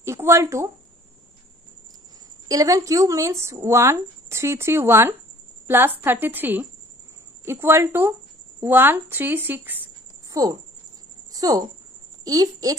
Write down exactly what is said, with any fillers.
equal to eleven cube means one three three one plus thirty-three equal to one three six four. So if x